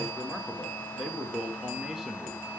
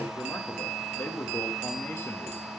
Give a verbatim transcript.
is remarkable. They were built on masonry.